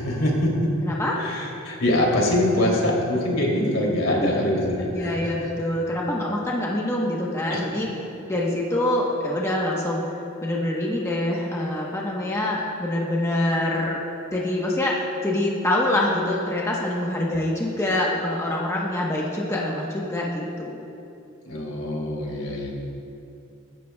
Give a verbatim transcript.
Kenapa? Ya apa sih puasa? Mungkin kayak gitu kali, nggak ada kali di sini. Iya iya betul, kenapa nggak makan, nggak minum gitu kan. Jadi dari situ ya udah langsung bener-bener ini deh, eee, apa namanya, bener-bener jadi maksudnya jadi tahulah gitu ternyata saling menghargai juga, eee, orang-orangnya, baik juga, ramah juga gitu. Oh, iya iya.